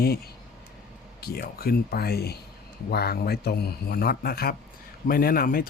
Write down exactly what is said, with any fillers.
นี้เกี่ยวขึ้นไปวางไว้ตรงหัวน็อตนะครับไม่แนะนำให้